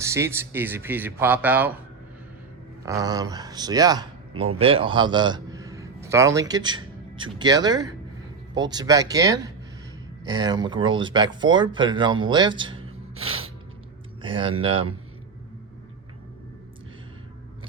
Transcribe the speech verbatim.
Seats, easy peasy pop out. Um, so yeah, a little bit. I'll have the throttle linkage together, bolts it back in, and we can roll this back forward, put it on the lift, and um,